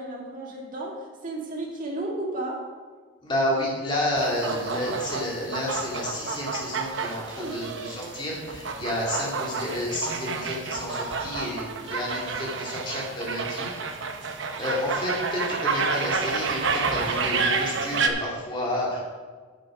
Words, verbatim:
leur plonger dedans. C'est une série qui est longue ou pas? Bah oui, là, euh, là c'est la, la sixième saison qui est en train de, de sortir. Il y a cinq, euh, six épisodes qui sont sortis et il y a un épisode qui sort chaque lundi. Euh, en fait, peut-être que tu connais pas la série, mais peut-être que tu as vu les costumes parfois.